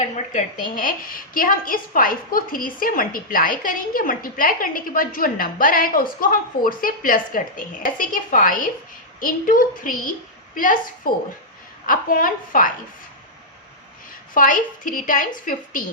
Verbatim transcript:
Convert करते हैं कि हम इस फाइव को थ्री से मल्टीप्लाई करेंगे, मल्टीप्लाई करने के बाद जो नंबर आएगा उसको हम फोर से प्लस करते हैं। जैसे कि five into three plus four upon five, five three times fifteen,